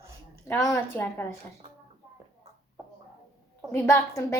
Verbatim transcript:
Devam atıyor arkadaşlar. Bir baktım ben